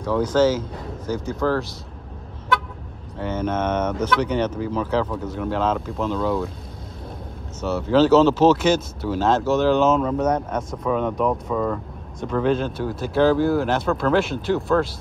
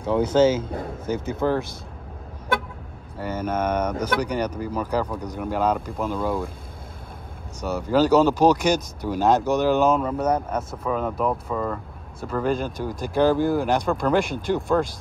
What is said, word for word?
I always say, safety first. And uh, this weekend you have to be more careful because there's going to be a lot of people on the road. So if you're going to go in the pool, kids, do not go there alone. Remember that. Ask for an adult for supervision to take care of you. And ask for permission, too, first.